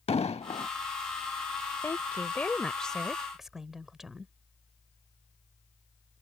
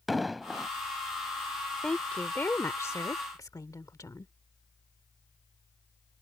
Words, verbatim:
"Thank you very much, sir," exclaimed Uncle John.